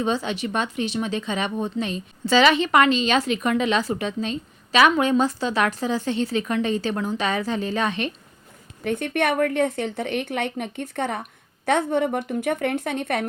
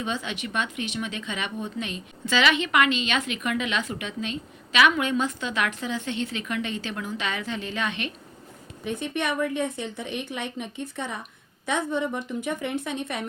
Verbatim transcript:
दिवस अजिबात फ्रीजमध्ये खराब होत नाही, जराही पाणी या श्रीखंडला सुटत नाही, त्यामुळे मस्त दाटसर असे हे श्रीखंड इथे बनवून तयार झालेलं आहे। रेसिपी आवडली असेल तर एक लाईक नक्कीच करा, त्याचबरोबर तुमच्या फ्रेंड्स आणि फॅमिली